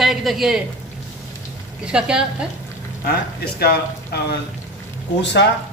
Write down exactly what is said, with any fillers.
है कि देखिए इसका क्या है? हाँ, इसका कूसा